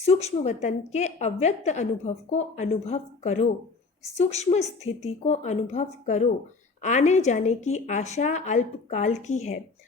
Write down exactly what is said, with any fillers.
सूक्ष्म वतन के अव्यक्त अनुभव को अनुभव करो, सूक्ष्म स्थिति को अनुभव करो। आने जाने की आशा अल्पकाल की है